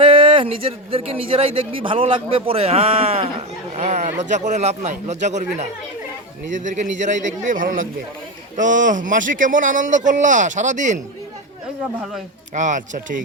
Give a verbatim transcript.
নিজেদেরকে নিজেরাই দেখবি, ভালো লাগবে পরে। হ্যাঁ হ্যাঁ, লজ্জা করে লাভ নাই, লজ্জা করবি না, নিজেদেরকে নিজেরাই দেখবি, ভালো লাগবে। তো মাসি কেমন আনন্দ করলা সারাদিন? আচ্ছা ঠিক।